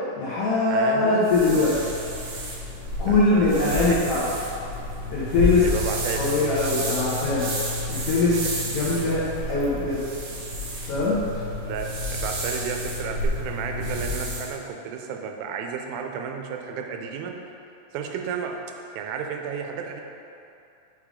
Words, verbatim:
لحد دلوقتي كل الاغاني بتاعته الفيلم قوية أوي أنا عارفاها الفيلم جامدة أوي كده فاهم؟ لا ابعتها لي دي هتفرق هتفرق معايا جدا لان انا فعلا كنت لسه ببقى عايز اسمع له كمان شويه حاجات قديمه بس مشكلتي انا يعني عارف انت هي حاجات قديمه